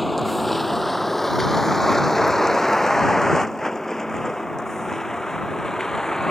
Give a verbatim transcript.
(no speech)